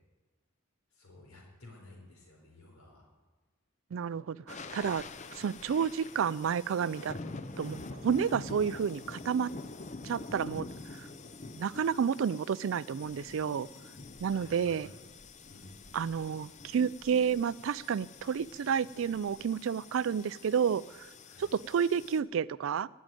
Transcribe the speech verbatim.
そうやってはないんですよね、ヨガは。なるほど。ただ、その長時間前かがみだと、もう骨がそういう風に固まっちゃったら、もうなかなか元に戻せないと思うんですよ。なので、あの、休憩、ま、確かに取りづらいっていうのもお気持ちは分かるんですけど、ちょっとトイレ休憩とか